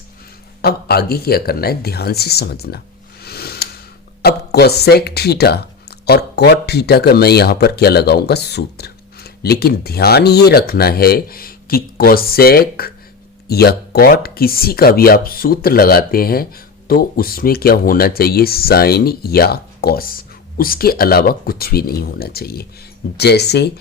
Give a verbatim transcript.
अब आगे क्या करना है, ध्यान से समझना। अब कोसेक थीटा और कॉट थीटा का मैं यहां पर क्या लगाऊंगा, सूत्र। लेकिन ध्यान ये रखना है कि कोसेक या कॉट किसी का भी आप सूत्र लगाते हैं तो उसमें क्या होना चाहिए, साइन या कॉस, उसके अलावा कुछ भी नहीं होना चाहिए। जैसे